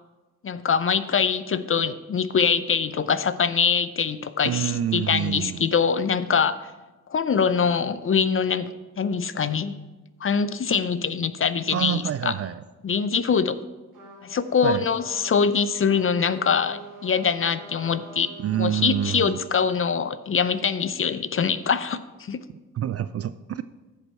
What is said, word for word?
なんか毎回ちょっと肉焼いたりとか魚焼いたりとうかしてたんですけん。ど、なんかコンロの上のなん、なんですかね、換気扇みたいなやつあるじゃないああ、ですか。はいはいはい。レンジフード。あそこのはい。掃除するのなんか嫌だなって思って、うーもう火火をん。使うのをやめたんですよね、去年から。なるほど。